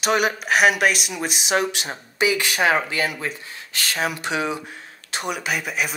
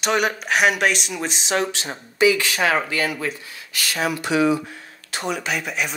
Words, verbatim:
Toilet, hand basin with soaps and a big shower at the end with shampoo, toilet paper, everything.